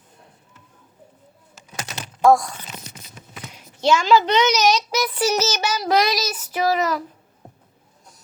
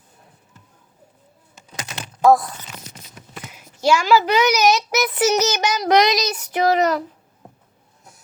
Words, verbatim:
Oh. Ya ama böyle etmesin diye ben böyle istiyorum.